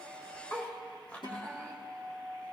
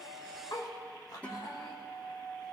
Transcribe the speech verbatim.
(no speech)